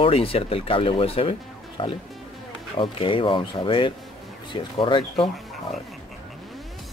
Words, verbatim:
Inserte el cable U S B, ¿sale? Ok, vamos a ver si es correcto. A ver.